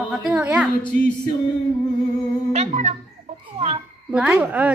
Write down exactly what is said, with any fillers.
Họ tương hợp ya. Betul, uh,